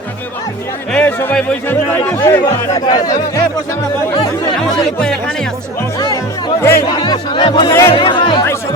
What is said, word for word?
এই সবাই বসে যাই এই বসে আমরা ভাই আমাদের এখানে আছে এই ভাই